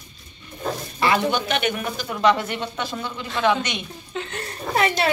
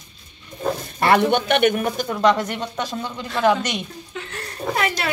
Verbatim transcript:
আলু ভর্তা বেগুন ভর্তা তোর বাপে যে ভর্তা সুন্দর করে করে আর দি